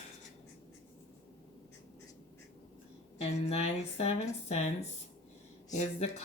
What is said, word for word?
and ninety-seven cents is the